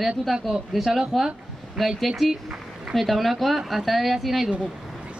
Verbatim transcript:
Beratutako desalojoa gaitzetsi eta honakoa azalarazi nahi dugu.